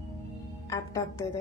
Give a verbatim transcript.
Apt ಆಗ್ತಾ ಇದೆ.